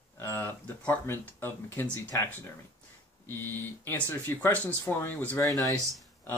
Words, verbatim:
uh, Department of McKinsey Taxidermy. He answered a few questions for me, was very nice.